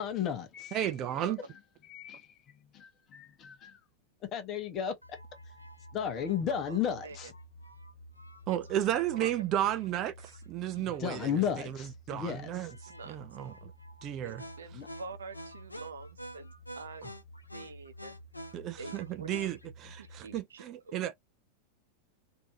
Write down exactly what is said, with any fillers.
nuts. Hey, Dawn. There you go. Starring Don Nuts. Oh, is that his name, Don Nuts? There's no Don way that his Nuts. name is Don yes. Nuts. Yeah, oh, dear. It's been far too long since I've seen these in a